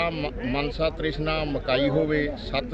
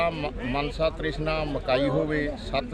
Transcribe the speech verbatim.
ਮਨਸਾ ਤ੍ਰਿਸ਼ਨਾ ਮਕਾਈ ਹੋਵੇ, ਸੱਤ